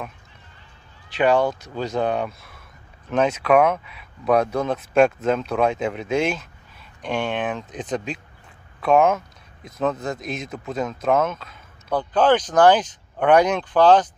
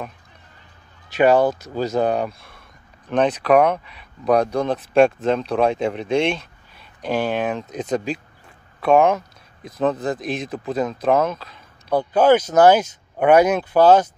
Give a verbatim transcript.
child with a nice car, but don't expect them to ride every day. And it's a big car, it's not that easy to put in the trunk. The car is nice, riding fast,